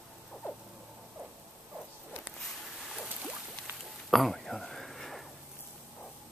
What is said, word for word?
Oh my God.